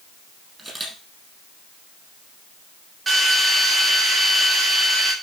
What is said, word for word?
(no speech)